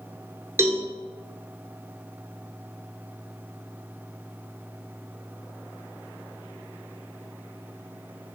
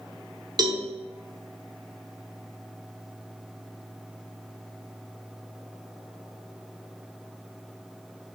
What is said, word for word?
(no speech)